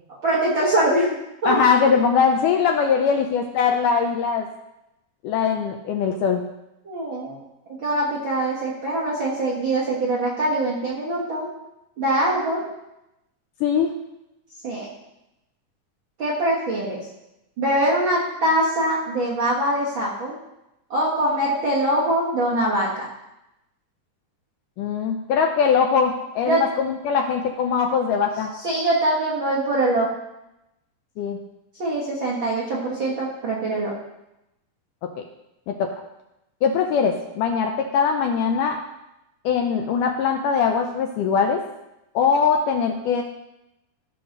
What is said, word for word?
Sol. Ajá, que te pongan, sí, la mayoría eligió estar la, las, la en, en el sol. En cada picada desespera, no sé, enseguida se quiere rascar y en diez minutos da algo. Sí. Sí. ¿Qué prefieres? ¿Beber una taza de baba de sapo o comerte el ojo de una vaca? Mm, creo que el ojo es yo, más común que la gente coma ojos de vaca. Sí, yo también voy por el ojo. Sí. Sí, sesenta y ocho por ciento prefiere el ojo. Ok, me toca. ¿Qué prefieres? ¿Bañarte cada mañana en una planta de aguas residuales o tener que